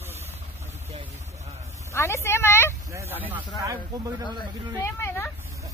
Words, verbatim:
आणि सेम आहे सेम आहे ना